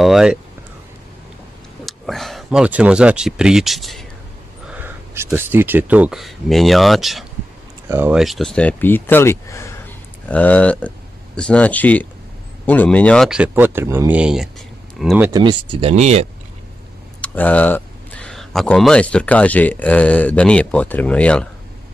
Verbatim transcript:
Ovaj, malo ćemo znači pričati što se tiče tog mjenjača, ovaj, što ste me pitali. E, znači, ono mjenjaču je potrebno mijenjati. Nemojte misliti da nije. E, ako vam majstor kaže e, da nije potrebno, jel?